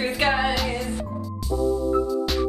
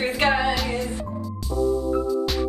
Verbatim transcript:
Guys.